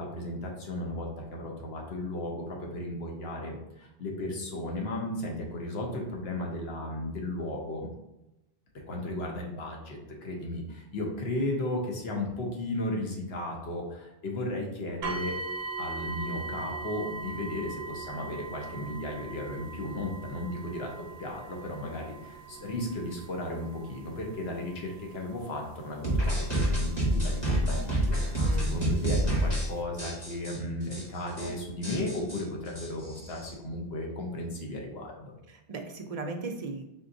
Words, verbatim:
presentazione una volta che avrò trovato il luogo, proprio per invogliare le persone. Ma senti, ecco, risolto il problema della- del luogo, per quanto riguarda il budget, credimi, io credo che sia un pochino risicato e vorrei chiedere al mio capo di vedere se possiamo avere qualche migliaio di euro in più. Non, non dico di raddoppiarlo, però magari s- rischio di sforare un pochino, perché dalle ricerche che avevo fatto non avevo trovato niente di importante. Secondo te è qualcosa che mm, ricade su di me, oppure potrebbero mostrarsi comunque comprensivi a riguardo? Beh, sicuramente sì.